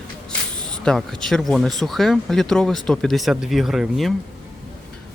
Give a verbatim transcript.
Так, червоне сухе літрове, сто п'ятдесят дві гривні.